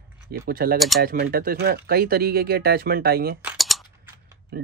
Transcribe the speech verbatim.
ये कुछ अलग अटैचमेंट है। तो इसमें कई तरीके के अटैचमेंट आई हैं।